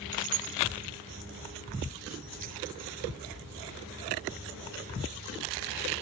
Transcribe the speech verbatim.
(no speech)